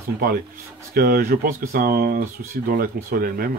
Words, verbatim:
façon de parler. Parce que je pense que c'est un, un souci dans la console elle-même.